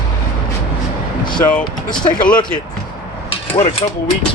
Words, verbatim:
So let's take a look at what a couple weeks